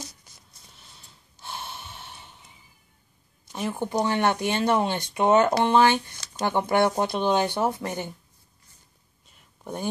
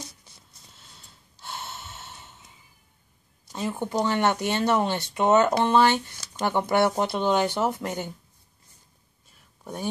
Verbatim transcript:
Hay un cupón en la tienda, un store online. Me ha comprado cuatro dólares off, miren. Pueden